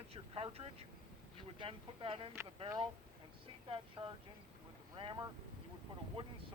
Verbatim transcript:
your cartridge, you would then put that into the barrel and seat that charge in with the rammer. You would put a wooden